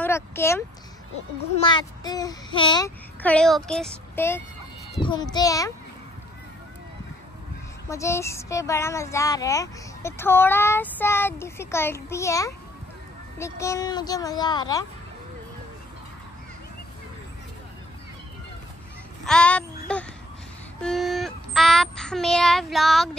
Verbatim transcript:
रख के घुमाते हैं, खड़े होके इस पे घूमते हैं। मुझे इस पे बड़ा मज़ा आ रहा है। ये थोड़ा सा डिफ़िकल्ट भी है लेकिन मुझे मज़ा आ रहा है। अब आप मेरा व्लॉग